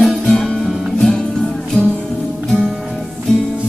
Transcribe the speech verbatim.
(no speech)